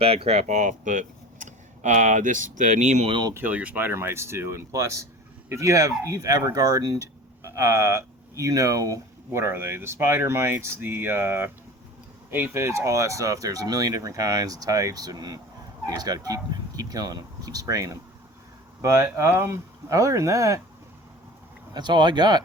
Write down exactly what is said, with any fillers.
bad crap off. But uh, this the neem oil will kill your spider mites too. And plus, if you have you've ever gardened, uh, you know what are they? The spider mites, the uh, aphids, all that stuff. There's a million different kinds, types, and you just got to keep keep killing them, keep spraying them. But um, other than that, that's all I got.